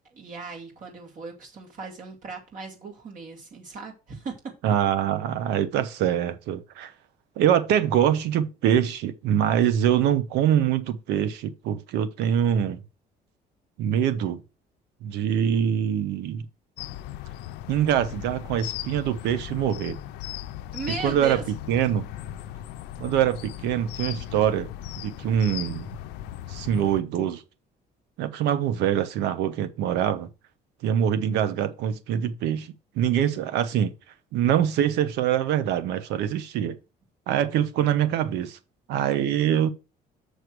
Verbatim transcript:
E aí, quando eu vou, eu costumo fazer um prato mais gourmet, assim, sabe? Ah, aí tá certo. Eu até gosto de peixe, mas eu não como muito peixe porque eu tenho medo de engasgar com a espinha do peixe e morrer. E Meu quando eu era Deus! pequeno, quando eu era pequeno, tinha uma história de que um senhor idoso, né, chamava um velho assim na rua que a gente morava, tinha morrido engasgado com espinha de peixe. Ninguém, sa- assim, não sei se a história era verdade, mas a história existia. Aí aquilo ficou na minha cabeça. Aí eu